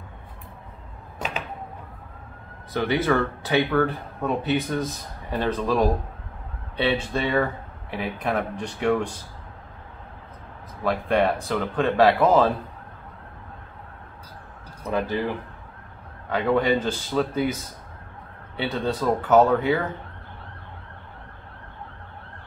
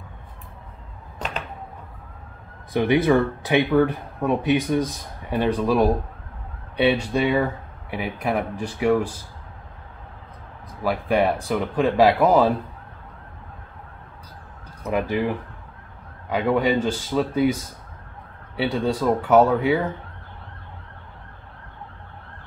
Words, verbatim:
So these are tapered little pieces, and there's a little edge there, and it kind of just goes like that. So to put it back on, what I do, I go ahead and just slip these into this little collar here,